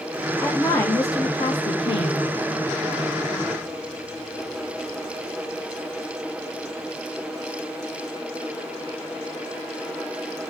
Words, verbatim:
At nine, Mister McCaskey came.